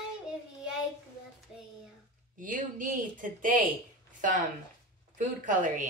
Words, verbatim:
If you like the video. You need today some food coloring.